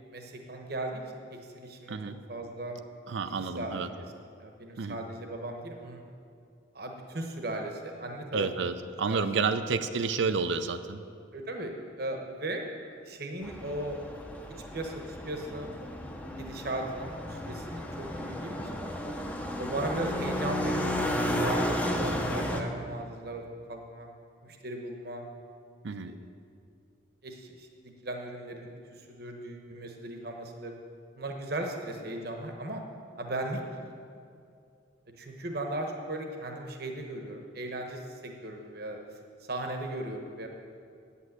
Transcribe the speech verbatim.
Meslekten geldiği için tekstil Hı işinde hı. çok fazla Ha, ilgisi anladım, var evet. herkesin. Eee, benim Hı hı. sadece babam değil, onun abi bütün sülalesi, anne Evet, tarafı, evet. eee, Anlıyorum. Genelde tekstil işi öyle oluyor zaten. tabii, tabii, eee, ve şeyin o iç piyasa, dış piyasanın gidişatının süresini çok iyi bildiğim için o bana biraz heyecan veriyor. Eee, mağazalar açıp kalkma, müşteri bulma, Hı hı. işte, eş çeşit dikilen ürünlerin ütüsüdür, düğmesidir, yıkanmasıdır. Bunlar güzel stres, heyecanlar ama ha, benlik değil. E, çünkü ben daha çok böyle kendimi şeyde görüyorum, eğlence sektöründe veya sahnede görüyorum veya